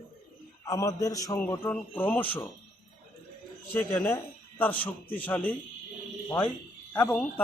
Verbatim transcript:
আমাদের সংগঠন ক্রমশ সেখানে তার শক্তিশালী হয় এবং